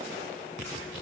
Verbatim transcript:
(no speech)